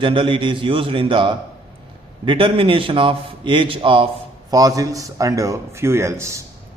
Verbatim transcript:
Generally, it is used in the determination of age of fossils and fuels.